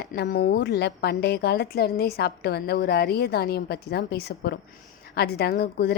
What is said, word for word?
நம்ம ஊரில் பண்டைய காலத்துலேருந்தே சாப்பிட்டு வந்த ஒரு அரிய தானியம் பற்றி தான் பேச போகிறோம். அது தாங்க குதிரை